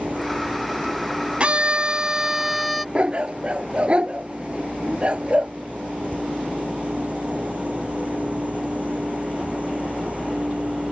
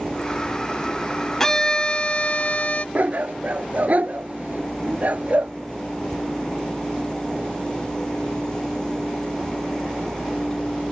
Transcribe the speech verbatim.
(no speech)